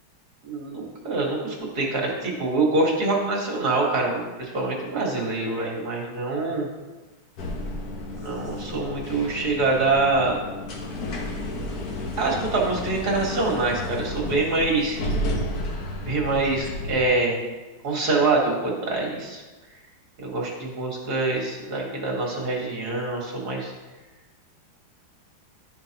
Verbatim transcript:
Nunca, eu nunca escutei, cara. Tipo, eu gosto de rock nacional, cara, principalmente brasileiro, velho, mas não, não sou muito chegado a, a escutar músicas internacionais, cara. Eu sou bem mais, bem mais é, conservador quanto a isso. Eu gosto de músicas daqui da nossa região, eu sou mais